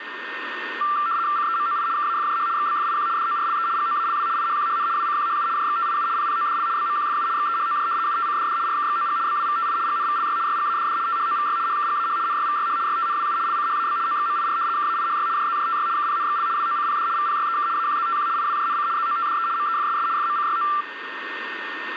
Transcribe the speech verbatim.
(no speech)